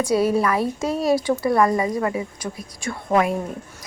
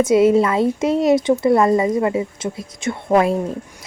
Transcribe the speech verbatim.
যে এই লাইটেই এর চোখটা লাল লাগছে, বাট এর চোখে কিছু হয়নি।